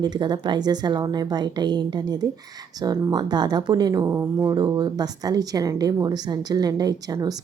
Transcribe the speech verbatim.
ఇది కదా ప్రైజెస్ ఎలా ఉన్నాయి బయట ఏంటి అనేది. సో దాదాపు నేను మూడు బస్తాలు ఇచ్చానండి, మూడు సంచులు నిండా ఇచ్చాను.